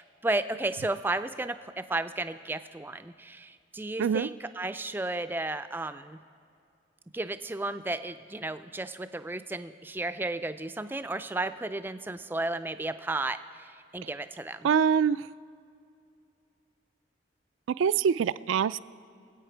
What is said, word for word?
But okay, so if I was gonna pl- if I was gonna gift one, do you Mhm. think I should uh, um, give it to him that it, you know, just with the roots and here, here you go, do something, or should I put it in some soil and maybe a pot and give it to them? Um, I guess you could ask